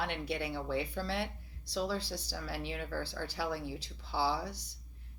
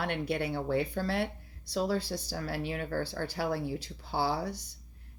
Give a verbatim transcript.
and getting away from it, solar system and universe are telling you to pause